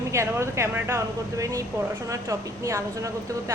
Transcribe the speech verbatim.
আমি কেন বলতো ক্যামেরাটা অন করতে পারিনি, পড়াশোনার টপিক নিয়ে আলোচনা করতে করতে